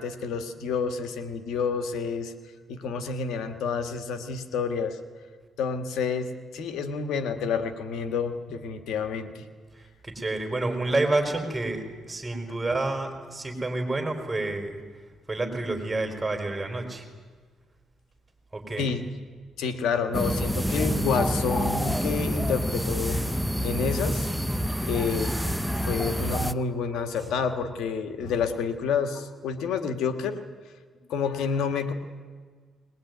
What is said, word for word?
que los dioses, semidioses y cómo se generan todas esas historias. Entonces, sí, es muy buena, te la recomiendo definitivamente. Qué chévere. Bueno, un live action que sin duda sí fue muy bueno fue, fue la trilogía del Caballero de la Noche. Ok. Sí, sí, claro, no, siento que el Guasón que interpretó en esas eh, fue una muy buena acertada, porque de las películas últimas del Joker, como que no me